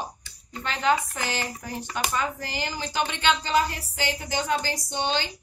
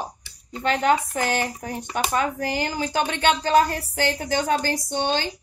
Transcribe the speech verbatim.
E vai dar certo. A gente tá fazendo. Muito obrigada pela receita. Deus abençoe.